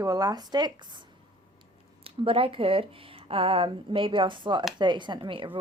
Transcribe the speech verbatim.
elastics, but I could. Um, maybe I'll slot a thirty centimeter rule